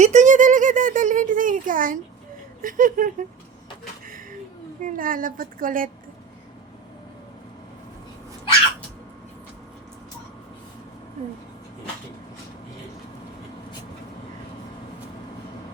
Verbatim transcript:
Dito niya talaga dadalhin sa higaan. Lalapot kulit. Hmm.